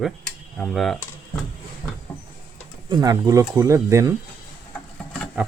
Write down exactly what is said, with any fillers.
আমরা নাটগুলো খুলে দেন